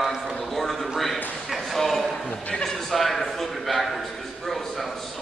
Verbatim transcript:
from the Lord of the Rings. So they just decided to flip it backwards because Bro sounds so